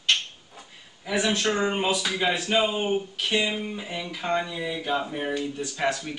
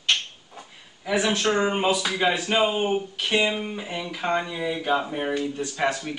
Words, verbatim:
As I'm sure most of you guys know, Kim and Kanye got married this past weekend.